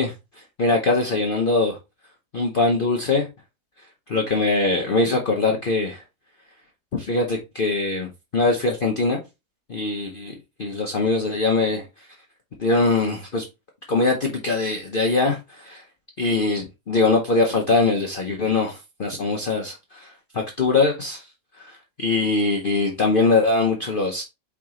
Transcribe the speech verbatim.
Mira, acá desayunando un pan dulce, lo que me, me hizo acordar que, fíjate que una vez fui a Argentina y, y los amigos de allá me dieron pues comida típica de, de allá y digo, no podía faltar en el desayuno las famosas facturas y, y también me daban mucho los,